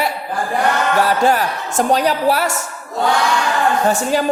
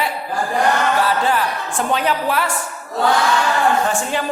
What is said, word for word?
Nggak ada. Semuanya puas? Puas. Hasilnya